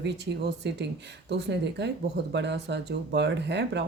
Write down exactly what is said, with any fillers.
which he was sitting, तो उसने देखा एक बहुत बड़ा सा जो बर्ड है ब्राउन